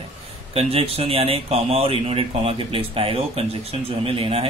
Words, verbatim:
conjunction यानी comma और inverted comma के प्लेस पे आएगा, वो कंजक्शन जो हमें लेना है